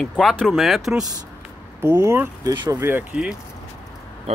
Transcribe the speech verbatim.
quatro metros por, deixa eu ver aqui,